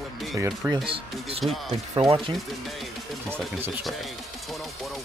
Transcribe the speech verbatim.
Toyota Prius. Sweet. Thank you for watching. Please like and subscribe.